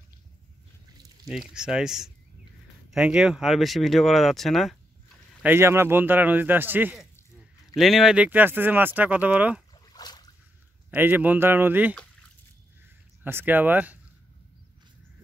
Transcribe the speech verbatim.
Big size. Thank you. আর বেশি video করা যাচ্ছে না। এই যে আমরা বনতারা নদীতে আসছি, লেনি ভাই দেখতে আসতেছে মাছটা কত বড়। এই যে বনতারা নদী আজকে আবার